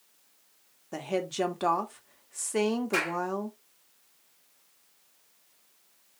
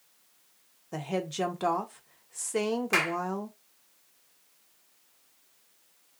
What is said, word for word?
The head jumped off, saying the while,